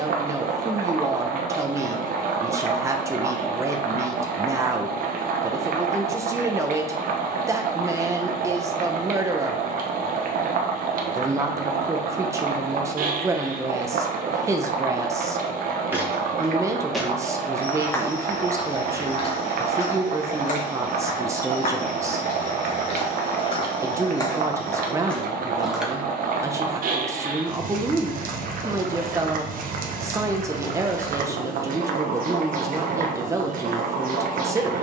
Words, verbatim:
don't know who you are, tell me. We shall have to eat red meat now. But if it will interest you to know it, that man is the murderer. They're knocking a poor creature with a morsel of bread on the grass. His grass. On the mantelpiece was arrayed the innkeeper's collection of figured earthenware pots and stone jugs. A duly haunted is ground, evidently. I should have to assume a balloon. My dear fellow, science of the aerosol shift to reach where balloons is not yet developed enough for me to consider it.